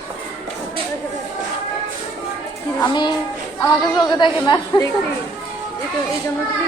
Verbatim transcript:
আমি আমাকে চোখে দেখি না দেখি এই জন্য